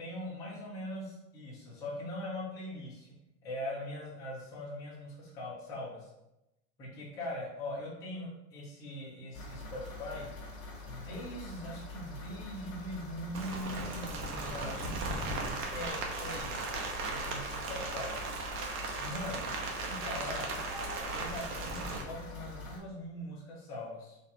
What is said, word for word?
Tenho mais ou menos isso, só que não é uma playlist. É as minhas, as, são as minhas músicas salvas. Porque, cara, ó, eu tenho esse, esse Spotify desde, acho que desde dois mil e duas mil músicas salvas.